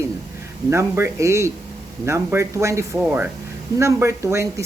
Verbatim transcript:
Number eight, number twenty-four, number twenty-six,